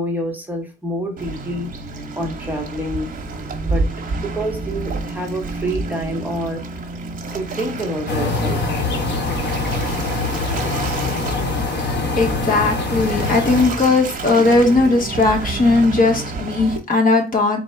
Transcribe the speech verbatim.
yourself more deeply on traveling, but because you have a free time or to think about yourself. Exactly. I think because uh, there is no distraction, just we and our thoughts.